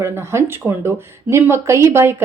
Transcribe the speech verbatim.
ಹಂಚಿಕೊಂಡು ನಿಮ್ಮ ಕೈ ಬಾಯಿ